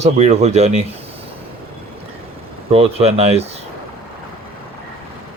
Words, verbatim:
It's a beautiful journey. Roads were nice.